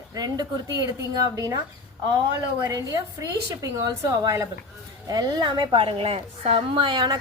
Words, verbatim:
ரெண்டு குர்த்தி எடுத்தீங்க அப்படின்னா all over India free shipping also available. எல்லாமே பாருங்களேன், செம்மையான